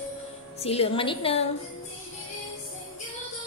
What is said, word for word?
สีเหลืองมานิดนึง